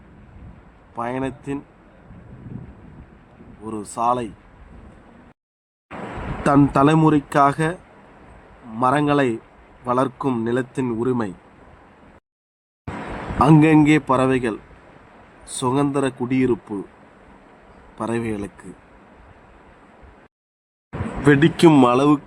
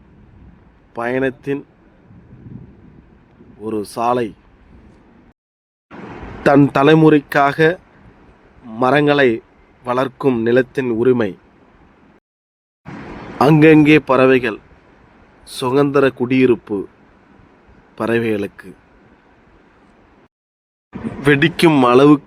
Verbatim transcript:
பயணத்தின் ஒரு சாலை. தன் தலைமுறைக்காக மரங்களை வளர்க்கும் நிலத்தின் உரிமை. அங்கங்கே பறவைகள், சுதந்திர குடியிருப்பு பறவைகளுக்கு. வெடிக்கும் அளவுக்கு